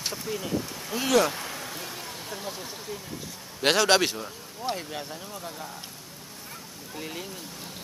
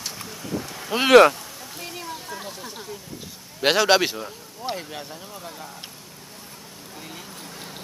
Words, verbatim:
Sepi nih. Oh iya. Termasuk sepi nih. Biasa udah habis, Pak? Wah, biasanya mah kagak keliling.